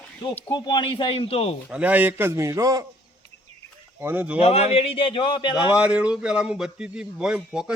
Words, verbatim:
ચોખ્ખું પાણી છે એમ તો. અલ્યા એક જ મિનિટ હો. ઓનો જોવા વેડી દે જો પેલા દવા રેડું પેલા હું બત્તી થી ફોકસ